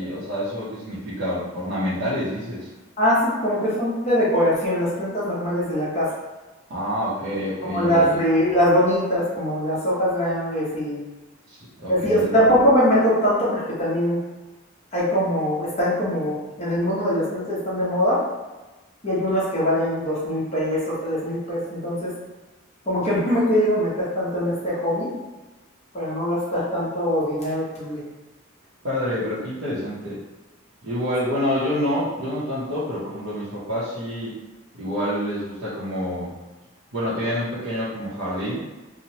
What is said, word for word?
O sea, ¿eso qué significa? ¿Ornamentales, dices? Ah, sí, como que son de decoración, las plantas normales de la casa. Ah, ok, ok. Como las, de, las bonitas, como las hojas grandes y... Okay. Así, tampoco me meto tanto porque también hay como, están como, en el mundo de las plantas están de moda y hay unas que valen dos mil pesos, tres mil pesos, entonces como que no me he querido meter tanto en este hobby para no gastar tanto dinero público. Padre, pero qué interesante. Igual, bueno, yo no, yo no tanto, pero por ejemplo mis papás sí, igual les gusta como, bueno, tienen un pequeño como jardín